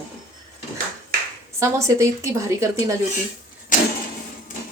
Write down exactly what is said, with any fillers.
समोसे तर इतकी भारी करते ना ज्योती.